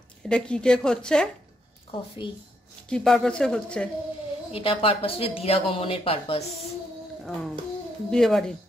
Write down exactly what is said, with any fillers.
এটা কি কেক হচ্ছে? কফি। কি পারপাসে হচ্ছে? এটা পারপাসে দিরাগমনের পারপাস। বিয়ে বাড়ি।